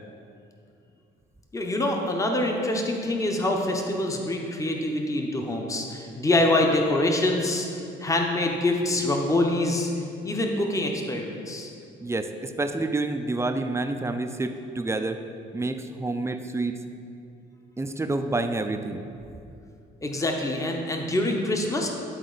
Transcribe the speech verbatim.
You, you know, another interesting thing is how festivals bring creativity into homes. D I Y decorations, handmade gifts, rangolis, even cooking experiments. Yes, especially during Diwali, many families sit together, makes homemade sweets instead of buying everything. Exactly. And, and during Christmas,